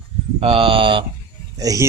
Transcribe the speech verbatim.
uh, he